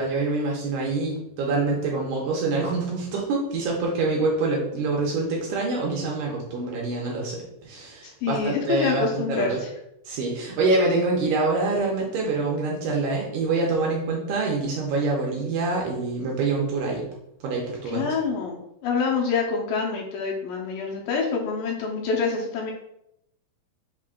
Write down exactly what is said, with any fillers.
Yo, yo me imagino ahí totalmente con mocos en algún punto, quizás porque a mi cuerpo lo, lo resulte extraño o quizás me acostumbraría, no lo sé. Sí, es Bastante, cuestión de bastante raro. acostumbrarse. Sí. Oye, me tengo que ir ahora realmente, pero un gran charla, ¿eh? Y voy a tomar en cuenta y quizás vaya a Bolivia y me pegue un tour ahí, por ahí por tu país. Claro, hablamos ya con calma y te doy más mayores detalles, pero por el momento, muchas gracias tú también.